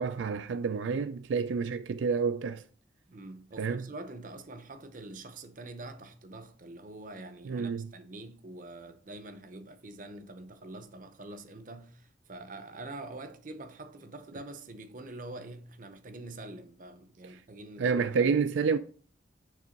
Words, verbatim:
واقفة على حد معين بتلاقي فيه مشاكل كتير أوي بتحصل. امم وفي نفس فاهم؟ الوقت انت اصلا حاطط الشخص التاني ده تحت ضغط، اللي هو يعني انا مم. مستنيك ودايما هيبقى في زن، طب انت خلصت، طب هتخلص امتى؟ فانا اوقات كتير بتحط في الضغط ده، بس بيكون اللي هو ايه، احنا محتاجين نسلم، ف- يعني محتاجين أيوة نخلص. محتاجين نسلم.